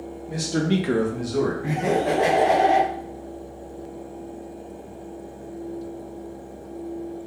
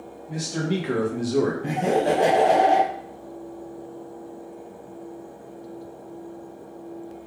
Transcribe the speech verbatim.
Mister Meeker of Missouri.